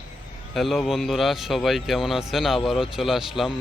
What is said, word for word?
Hello বন্ধুরা, সবাই কেমন আছেন? আবারও চলে আসলাম